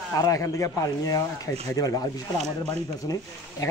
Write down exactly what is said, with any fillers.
তারা এখান থেকে পানি নিয়ে খাইতে পারবে। আর বিশেষ করে আমাদের বাড়ির পেছনে